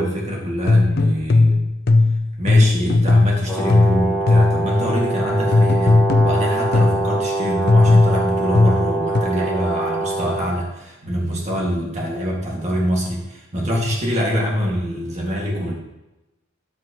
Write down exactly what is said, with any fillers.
الفكره كلها ان ماشي انت عمال تشتري نجوم بتاع، طب ما انت اوريدي كان عندك فريق نجم، وبعدين حتى لو فكرت تشتري نجوم عشان طالع بطوله بره ومحتاج لعيبه على مستوى اعلى من المستوى ال- بتاع اللعيبه بتاع الدوري المصري، ما تروح تشتري لعيبه يا عم من الزمالك